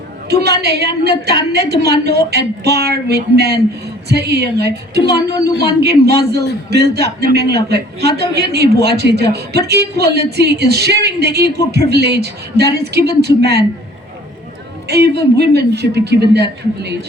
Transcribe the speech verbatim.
Tumane yan na tanne tumano at bar with men sa iya ngay. Tumano numan ge muzzle build up na meng lakay. Hataw yan ibu acheja. But equality is sharing the equal privilege that is given to man. Even women should be given that privilege.